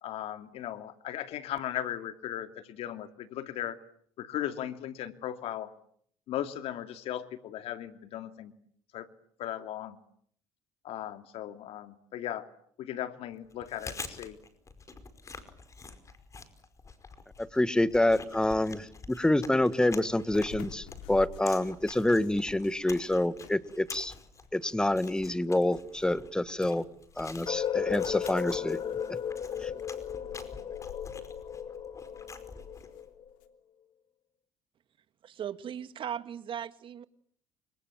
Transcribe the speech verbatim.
Um, you know, I, I can't comment on every recruiter that you're dealing with, but if you look at their recruiter's LinkedIn profile, most of them are just salespeople that haven't even been doing the thing for, for that long. Um, so, um, but yeah, we can definitely look at it and see. I appreciate that. Um, recruiter's been okay with some positions, but um, it's a very niche industry, so it, it's it's not an easy role to, to fill. Um, that's hence the finder's fee. So please copy Zach's email.